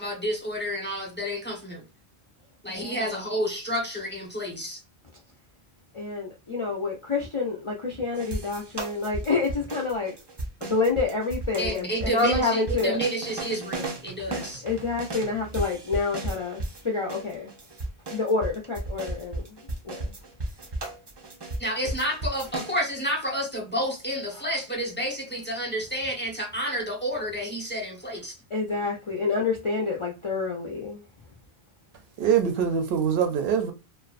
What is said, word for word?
about disorder and all that didn't come from him. Like, he has a whole structure in place. And, you know, with Christian, like, Christianity doctrine, like, it just kind of, like, blended everything. It, it, and diminishes, having to, it diminishes Israel. It does. Exactly. And I have to, like, now try to figure out, okay, the order, the correct order. And, yeah. Now, it's not, for, of course, it's not for us to boast in the flesh, but it's basically to understand and to honor the order that he set in place. Exactly. And understand it, like, thoroughly. Yeah, because if it was up to Israel,